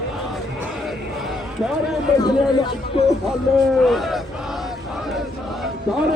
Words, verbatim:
ਸਾਰੇ ਮਸਲਿਆਂ ਦਾ ਇੱਕੋ ਹੱਲ ਸਾਰੇ